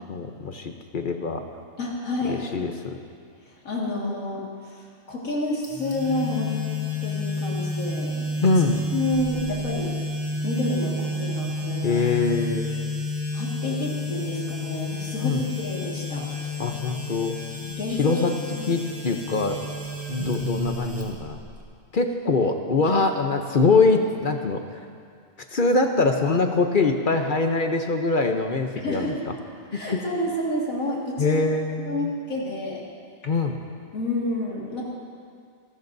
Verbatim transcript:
あの、もし聞ければあ、は嬉しいい。です。あの、コケムスの森という感じで、う一ん。面やっぱり緑の苔がこうえ張っていてっていうんですかね、すー、うごく綺ん。麗でした。あ、本当。現広さ在、的っていうか、ど、どんな感じなのかな。結構、うわー、なすごい、なんていうの、普通だったらそんな苔いっぱい生えないでしょぐらいの面積なんですか。そうですそうです。もう一へ面だけで、え。うん。うん、ま